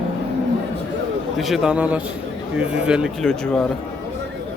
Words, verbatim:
Dişi danalar yüz yüz elli kilo civarı.